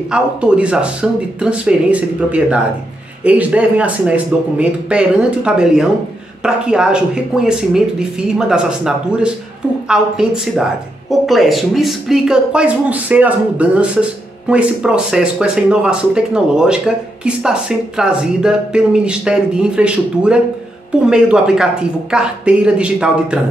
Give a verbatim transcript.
autorização de transferência de propriedade. Eles devem assinar esse documento perante o tabelião para que haja o reconhecimento de firma das assinaturas por autenticidade. Ô Clécio, me explica quais vão ser as mudanças com esse processo, com essa inovação tecnológica que está sendo trazida pelo Ministério de Infraestrutura por meio do aplicativo Carteira Digital de Trânsito.